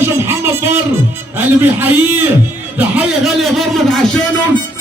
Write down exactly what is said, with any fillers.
محمد فر اللي بيحييه تحيه غاليه برضك عشانه